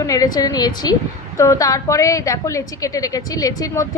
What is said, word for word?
নেড়ে চেড়ে নিয়েছি। তো তারপরে দেখো লেচি কেটে রেখেছি, লেচির মধ্যে